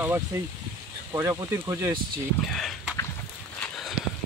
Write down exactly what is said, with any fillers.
আবার সেই প্রজাপতির খোঁজে এসেছি।